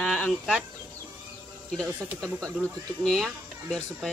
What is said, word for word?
Nah, angkat, tidak usah kita buka dulu tutupnya ya, biar supaya